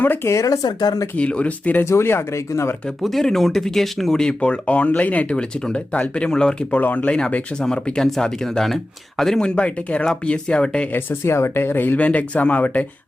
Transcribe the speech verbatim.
നമ്മുടെ കേരള സർക്കാരിന്റെ കീഴിൽ ഒരു സ്ഥിരജോലി ആഗ്രഹിക്കുന്നവർക്ക് പുതിയൊരു നോട്ടിഫിക്കേഷൻ കൂടി ഇപ്പോൾ ഓൺലൈനായിട്ട് വിളിച്ചിട്ടുണ്ട്. താല്പര്യമുള്ളവർക്ക് ഇപ്പോൾ ഓൺലൈൻ അപേക്ഷ സമർപ്പിക്കാൻ സാധിക്കുന്നതാണ്. അതിനു മുൻപായിട്ട് കേരള പി എസ് സി ആവട്ടെ, എസ് എസ് സി ആവട്ടെ, റെയിൽവേൻ്റെ എക്സാം ആവട്ടെ,